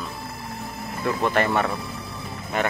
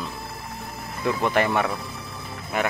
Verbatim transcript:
turbo timer merek